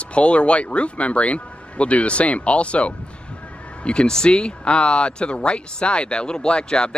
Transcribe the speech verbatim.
Polar white roof membrane will do the same. Also, you can see uh, to the right side, that little black job,